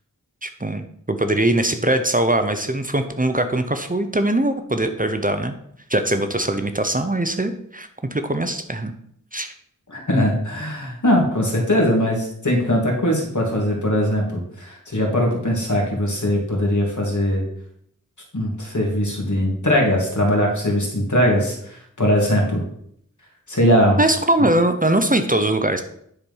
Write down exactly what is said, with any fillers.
Tipo, eu poderia ir nesse prédio salvar, mas se não for um lugar que eu nunca fui, também não vou poder ajudar, né? Já que você botou essa limitação, aí você complicou minhas pernas. Não, com certeza, mas tem tanta coisa que você pode fazer. Por exemplo, você já parou para pensar que você poderia fazer um serviço de entregas, trabalhar com serviço de entregas? Por exemplo, sei lá, Mas como? Eu, eu não fui em todos os lugares.